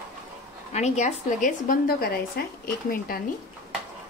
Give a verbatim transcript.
आणि गॅस लगेच बंद करायचा आहे एक मिनिटांनी.